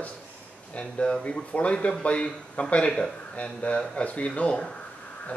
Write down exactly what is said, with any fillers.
and uh, we would follow it up by comparator, and uh, as we know,